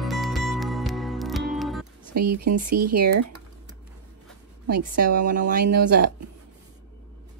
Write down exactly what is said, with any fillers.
So you can see here, like so, I want to line those up.